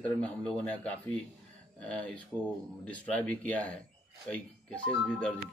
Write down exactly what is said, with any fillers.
क्षेत्र में हम लोगों ने काफ़ी इसको डिस्ट्रॉय भी किया है, कई केसेस भी दर्ज